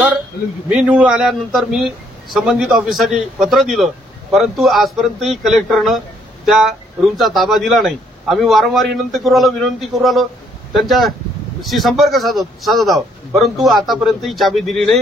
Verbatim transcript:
तर मी निवडून आल्यानंतर मी संबंधित ऑफिससाठी पत्र दिलं, परंतु आजपर्यंतही कलेक्टरनं त्या रूमचा ताबा दिला नाही. आम्ही वारंवार विनंती करू आलो विनंती करू आलो त्यांच्याशी संपर्क साधत साधत आहोत, परंतु आतापर्यंतही चाबी दिली नाही.